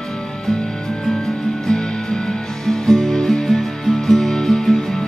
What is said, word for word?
(no speech)